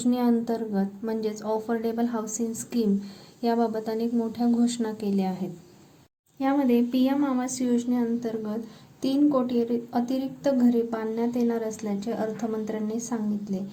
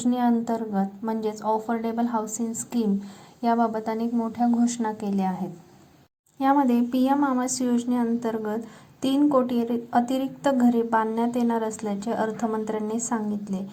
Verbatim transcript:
योजनेअंतर्गत म्हणजेच affordable housing scheme याबाबत अनेक मोठ्या घोषणा केल्या आहेत. यामध्ये पी एम आवास योजनेअंतर्गत तीन कोटी अतिरिक्त घरे बांधण्यात येणार असल्याचे अर्थमंत्र्यांनी सांगितले.